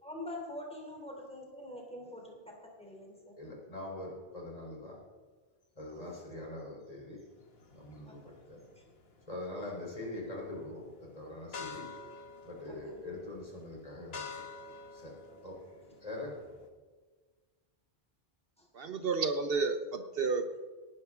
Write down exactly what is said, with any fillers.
November பதினான்கு போட்டுருக்குன்னு இன்னைக்குன்னு போட்டுருக்கு கரெக்டாக தெரியும் சார். இல்லை நவம்பர் பதினாலு தான் அதுதான் சரியான தேதி படித்தேன். ஸோ அதனால் அந்த செய்தியை கடந்து விடுவோம், அது தவறான செய்தி. பட் எடுத்து வந்து சொன்னதுக்காக சார். ஓகே, வேறு கோயம்புத்தூரில் வந்து பத்து